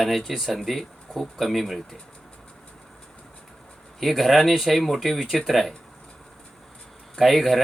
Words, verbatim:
जाण्याची संधी खूप कमी मिळते. ही घराणेशाही मोठी विचित्र आहे. काही घर